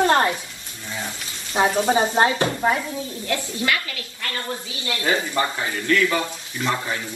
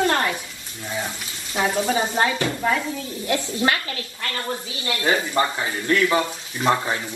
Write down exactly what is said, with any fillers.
Leid. Ja. Also, ob er das Leid tut, weiß ich nicht. Ich, esse, ich mag ja nicht keine Rosinen. Ja, die mag keine Leber, die mag keine